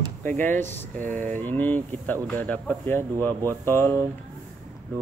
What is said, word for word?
Oke guys, eh, ini kita udah dapat ya dua botol